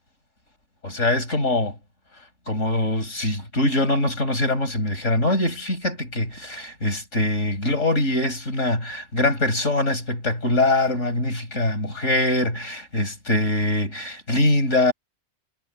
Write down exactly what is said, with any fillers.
O sea, es como, como si tú y yo no nos conociéramos y me dijeran, oye, fíjate que este Glory es una gran persona, espectacular, magnífica mujer, este, linda.